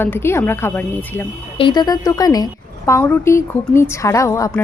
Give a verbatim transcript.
দোকান থেকেই আমরা খাবার নিয়েছিলাম। এই দাদার দোকানে পাউরুটি ঘুগনি ছাড়াও আপনার